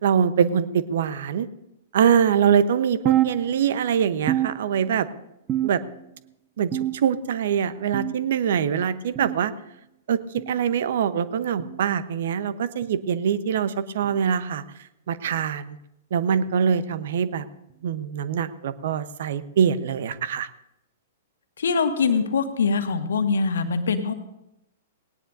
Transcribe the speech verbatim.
เราเป็นคนติดหวาน อา เราเลยต้องมีพวกเยลลี อะไรอย่างเงี้ยค่ะ เอาไว้แบบ แบบ เหมือนชุบชูใจอะ เวลาที่เหนื่อย เวลาที่แบบว่า เออ คิดอะไรไม่ออก แล้วก็เหงาปาก อย่างเงี้ย เราก็จะหยิบเยลลีที่เราชอบ ๆ เนี่ยแหละค่ะมาทาน แล้วมันก็เลยทำให้แบบ อืม น้ำหนักแล้วก็ไซซ์เปลี่ยนเลยอะค่ะ ที่เรากินพวกเนี้ย ของพวกเนี้ยนะคะ มันเป็นเพราะ